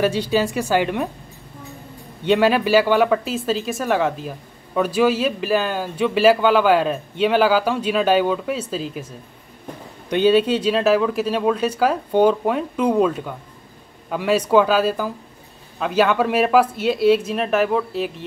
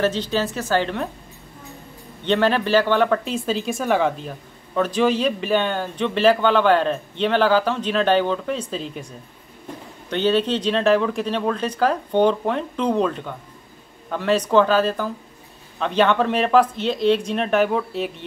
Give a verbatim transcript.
Resistance के side में ये मैंने ब्लैक वाला पट्टी इस तरीके से लगा दिया, और जो ये जो ब्लैक वाला वायर है ये मैं लगाता हूँ जीना डायोड पे इस तरीके से। तो ये देखिए जीना डायोड कितने वोल्टेज का है, फोर पॉइंट टू वोल्ट का। अब मैं इसको हटा देता हूँ। अब यहाँ पर मेरे पास ये एक जीना डायोड, एक ये